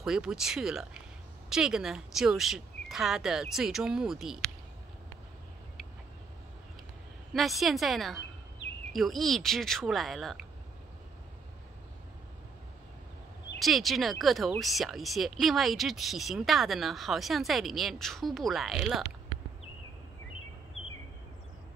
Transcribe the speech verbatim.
回不去了。这个呢，就是他的最终目的。那现在呢，有一只出来了，这只呢个头小一些，另外一只体型大的呢，好像在里面出不来了。